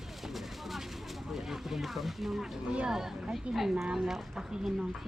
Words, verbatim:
น้องเที่ยวใกล้ที่เห็นน้ำแล้วก็ที่เห็นน้อง